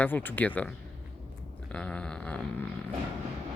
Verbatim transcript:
travel together. Um,